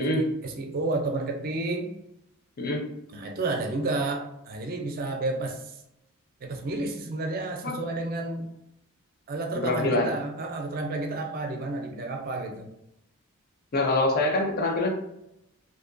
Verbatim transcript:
Mm-mm. S E O atau marketing. Mm-mm. Nah, itu ada juga. Nah, jadi bisa bebas bebas milih sih sebenarnya sesuai dengan eh, latar belakang kita, Keterampilan. Ah, ah, keterampilan kita apa, di mana, di bidang apa gitu. Nah, kalau saya kan keterampilan